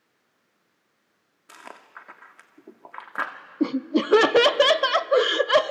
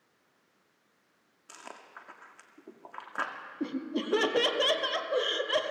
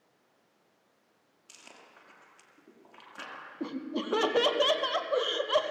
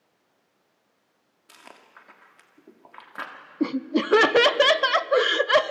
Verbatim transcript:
(no speech)